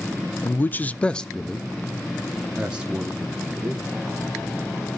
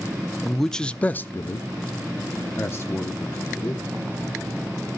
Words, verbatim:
"And which is best, Lily?" asked one of the three.